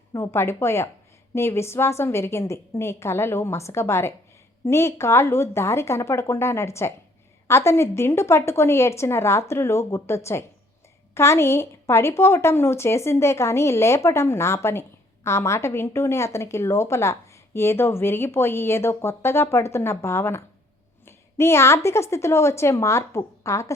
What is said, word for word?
నువ్వు పడిపోయావు. నీ విశ్వాసం విరిగింది. నీ కలలు మసకబారే. నీ కాళ్ళు దారి కనపడకుండా నడిచాయి. అతన్ని దిండు పట్టుకొని ఏడ్చిన రాత్రులు గుర్తొచ్చాయి. కానీ పడిపోవటం నువ్వు చేసిందే కానీ లేపటం నా పని. ఆ మాట వింటూనే అతనికి లోపల ఏదో విరిగిపోయి ఏదో కొత్తగా పడుతున్న భావన. నీ ఆర్థిక స్థితిలో వచ్చే మార్పు ఆకస్మిక